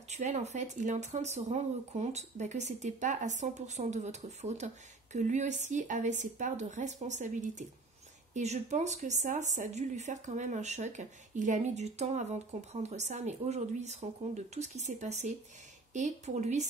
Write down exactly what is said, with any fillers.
actuel, en fait, il est en train de se rendre compte bah, que c'était pas à cent pour cent de votre faute, que lui aussi avait ses parts de responsabilité. Et je pense que ça, ça a dû lui faire quand même un choc. Il a mis du temps avant de comprendre ça, mais aujourd'hui, il se rend compte de tout ce qui s'est passé. Et pour lui,